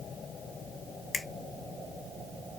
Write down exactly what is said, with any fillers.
(no speech)